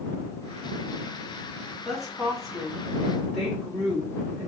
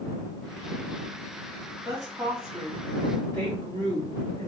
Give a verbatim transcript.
Thus fostered, they grew